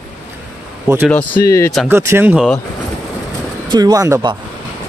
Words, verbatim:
我觉得是整个天河最旺的吧。